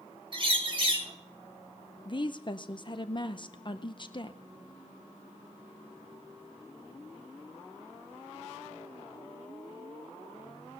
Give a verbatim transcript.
These vessels had a mast on each deck.